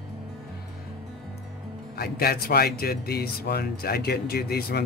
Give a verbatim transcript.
I, that's why I did these ones. I didn't do these ones